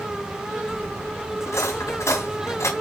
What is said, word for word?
(no speech)